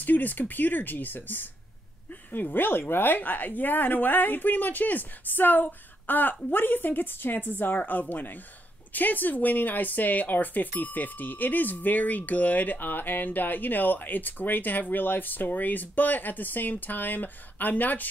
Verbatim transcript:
This dude is computer Jesus. I mean, really, right? Uh, yeah, in a way. He pretty much is. So, uh, what do you think its chances are of winning? Chances of winning, I say, are fifty fifty. It is very good, uh, and, uh, you know, it's great to have real-life stories, but at the same time, I'm not